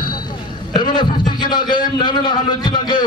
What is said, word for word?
Even a fifty kilo game, never a hundred kilo game.